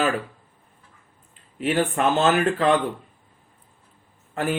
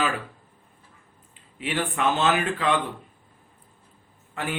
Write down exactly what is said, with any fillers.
ఈయన సామాన్యుడు కాదు అని